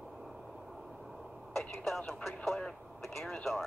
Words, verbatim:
two thousand pre-flare, the gear is armed.